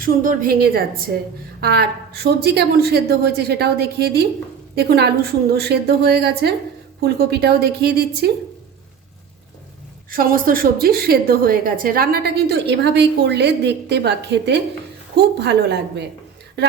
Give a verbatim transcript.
সুন্দর ভেঙে যাচ্ছে। আর সবজি কেমন সেদ্ধ হয়েছে সেটাও দেখিয়ে দিই। দেখুন আলু সুন্দর সেদ্ধ হয়ে গেছে, ফুলকপিটাও দেখিয়ে দিচ্ছি। সমস্ত সবজি সেদ্ধ হয়ে গেছে। রান্নাটা কিন্তু এভাবেই করলে দেখতে বা খেতে খুব ভালো লাগবে।